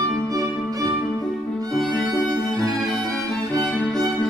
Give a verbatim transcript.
(no speech)